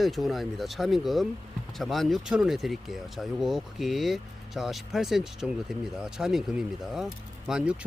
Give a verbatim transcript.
좋은 아이입니다. 차민금. 자, 만 육천 원에 드릴게요. 자, 요거 크기 자 십팔 센티미터 정도 됩니다. 차민금입니다. 만 육천 원